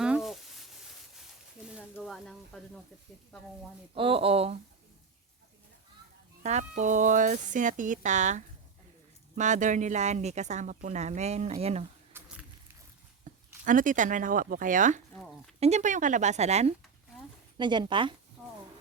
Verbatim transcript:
So, yun ang gawa ng padunong kit-kit pangunguha nito. Oo. Tapos, sina tita, mother nila, hindi kasama po namin. Ayan o. Ano tita, may nakuha po kayo? Oo. Nandyan pa yung kalabasalan? Ha? Nandyan pa? Oo.